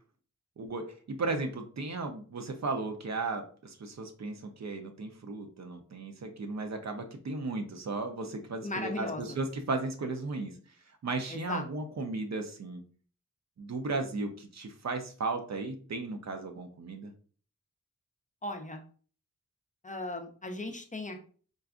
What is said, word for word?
O go e, por exemplo, tem a você falou que, ah, as pessoas pensam que aí não tem fruta, não tem isso e aquilo, mas acaba que tem muito, só você que faz escolha as pessoas Maravilhosos. que fazem escolhas ruins. Mas tinha Exato. alguma comida, assim, do Brasil que te faz falta aí? Tem, no caso, alguma comida? Olha, hã, a gente tem a